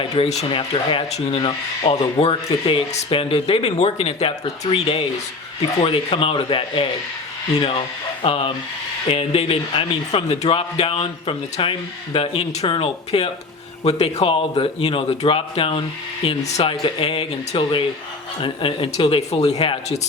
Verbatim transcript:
Hydration after hatching and all the work that they expended. They've been working at that for three days before they come out of that egg, you know. Um, and they've been, I mean, from the drop down, from the time the internal pip, what they call the, you know, the drop down inside the egg until they, uh, until they fully hatch. It's